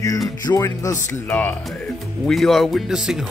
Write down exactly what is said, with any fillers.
You joining us live. We are witnessing